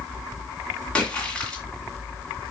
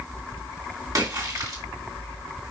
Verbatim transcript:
(no speech)